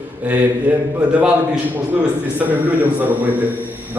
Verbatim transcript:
давали більше можливості самим людям заробити.